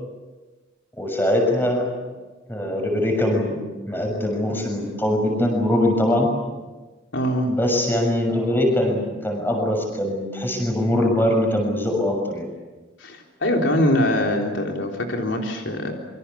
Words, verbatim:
وساعتها آه، ريبيري كان مقدم موسم قوي جدا، وروبن طبعا. اه بس يعني ريبيري كان كان ابرز، كان تحس ان جمهور البايرن كان بيزقه اكتر يعني. ايوه كمان، آه، انت لو فاكر الماتش